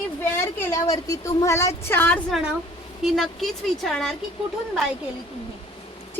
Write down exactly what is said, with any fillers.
Wear केल्यावरती तुम्हाला चार जण ही नक्कीच विचारणार की कुठून बाय केली तुम्ही.